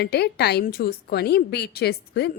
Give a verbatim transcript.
అంటే టైం చూసుకొని బీట్ చేసుకుని